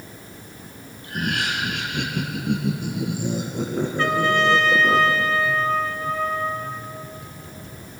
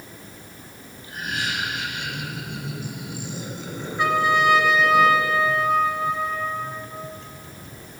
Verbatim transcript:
(no speech)